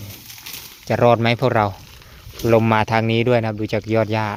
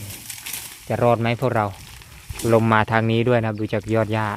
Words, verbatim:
จะรอดไหมพวกเราลมมาทางนี้ด้วยนะครับดูจากยอดหญ้า